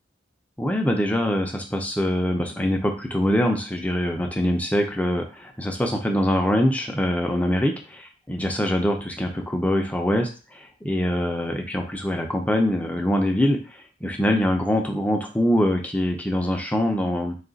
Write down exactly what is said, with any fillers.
Ouais, bah, déjà, heu, ça se passe, heu, bah, à une époque plutôt moderne, c'est je dirais, heu, vingt et unième siècle, heu, ça se passe en fait dans un ranch, heu, en Amérique et déjà ça j'adore tout ce qui est un peu cow-boy, Far West et heu et puis en plus, ouais, la campagne, heu, loin des villes et au final, il y a un grand grand trou, heu, qui est qui est dans un champ dans